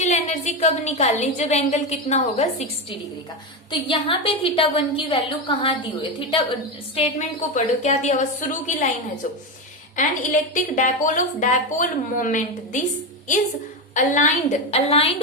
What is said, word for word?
Energy कब निकालनी, जब एंगल कितना होगा साठ डिग्री का। तो यहाँ पे थीटा वन की वैल्यू कहाँ दी हुई है, थीटा स्टेटमेंट को पढ़ो, क्या दिया हुआ, शुरू की लाइन है जो, an electric dipole of dipole moment this is aligned aligned